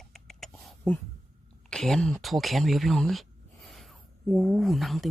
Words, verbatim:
แขนโทรแขนเวียพี่น้องเลยอู้นั่งเต็ม